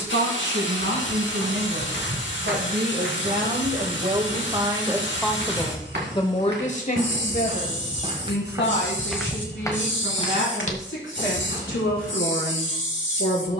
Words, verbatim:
Thoughts should not be tremendous, but be as sound and well-defined as possible. The more distinct, the better. In size, it should be from that of a sixpence to a florin, or a